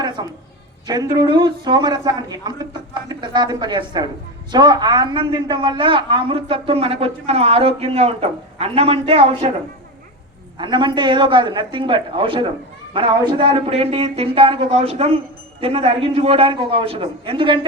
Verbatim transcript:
రసం చంద్రుడు సోమరసాన్ని అమృతత్వాన్ని ప్రసాదింపజేస్తాడు. సో ఆ అన్నం తినటం వల్ల ఆ అమృతత్వం మనకు వచ్చి మనం ఆరోగ్యంగా ఉంటాం. అన్నం అంటే ఔషధం. అన్నం అంటే ఏదో కాదు, నథింగ్ బట్ ఔషధం. మన ఔషధాలు ఇప్పుడు ఏంటి? తినడానికి ఒక ఔషధం, తిన్నది అరిగించుకోవడానికి ఒక ఔషధం. ఎందుకంటే